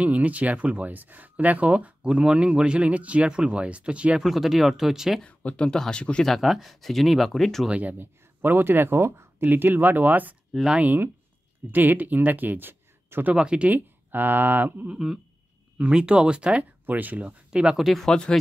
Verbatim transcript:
In a cheerful voice. তো দেখো good morning বলেছিল ইন এ চেয়ারফুল ভয়েস, তো চেয়ারফুল কথাটির অর্থ হচ্ছে অত্যন্ত হাসি খুশি থাকা, সেই জন্যই বাক্যটি ট্রু হয়ে যাবে। পরবর্তী দেখো দি little bird was lying dead in the cage, ছোটো পাখিটি মৃত অবস্থায় পড়েছিল, তো এই বাক্যটি ফলস হয়ে